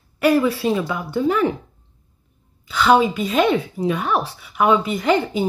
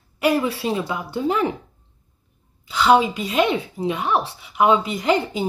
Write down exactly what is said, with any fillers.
everything about the man. How he behaves in the house, how he behaves in